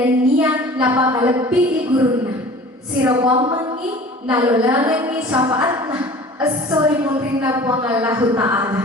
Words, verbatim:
niya napangalagpi igurun na. Sirawaman ni, nalolangan ni, sapaat na. As sorry mo rin na po ang Allah Ta'ala.